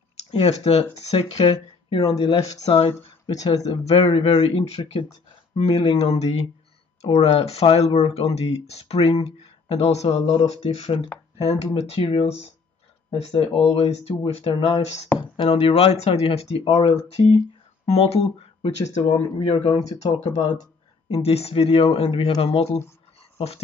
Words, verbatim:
You have the sacre here on the left side, which has a very, very intricate milling on the, or a file work on the spring, and also a lot of different handle materials, as they always do with their knives. And on the right side you have the R L T model, which is the one we are going to talk about in this video, and we have a model of